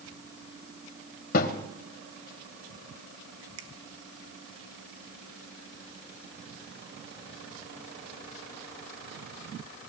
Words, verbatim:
(no speech)